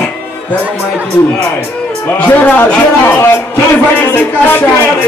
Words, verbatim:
Pega o mic aí. Vai, vai. Geral, geral. Quem vai desencaixar?